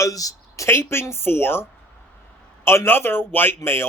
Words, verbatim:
was caping for another white male